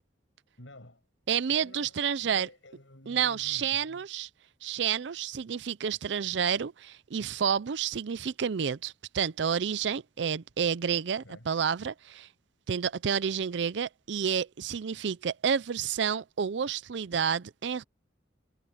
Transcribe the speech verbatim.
Não. É medo do estrangeiro. Não, xenos, xenos significa estrangeiro e phobos significa medo. Portanto, a origem é, é grega, a palavra, tem, tem origem grega e é, significa aversão ou hostilidade em